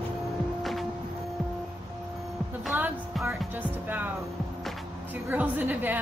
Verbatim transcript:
The vlogs aren't just about two girls in a van.